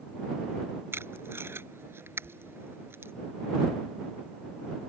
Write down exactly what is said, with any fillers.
(no speech)